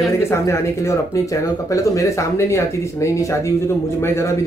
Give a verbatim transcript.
के सामने आने के लिए और अपनी चैनल का, पहले तो मेरे सामने नहीं आती थी, नई नई शादी हुई थी तो मुझे मैं जरा भी